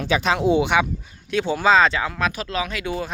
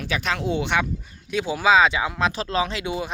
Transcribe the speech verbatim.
จากทางอู่ครับที่ผมว่าจะเอามาทดลองให้ดูครับ